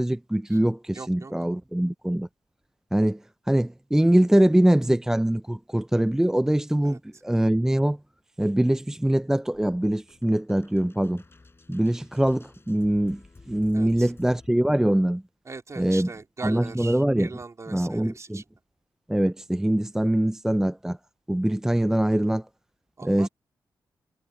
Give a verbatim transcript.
gücü yok Yok kesinlikle yok. Avrupa'nın bu konuda. Yani hani İngiltere bir nebze kendini kur- kurtarabiliyor. O da işte bu Evet. e, ne o? E, Birleşmiş Milletler to- ya Birleşmiş Milletler diyorum pardon. Birleşik Krallık m- Evet. Milletler şeyi var ya onların. Evet evet E, işte anlaşmaları Galler, var ya. İrlanda Ha, vesaire onu, hepsi içinde. evet işte Hindistan, Hindistan da hatta bu Britanya'dan ayrılan Onlar